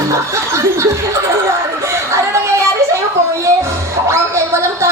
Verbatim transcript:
Ano nangyayari sa'yo, Kuya? Okay, walang